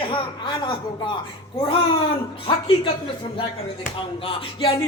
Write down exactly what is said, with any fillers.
यहाँ आना होगा, कुरान हकीकत में समझा कर दिखाऊंगा। यानी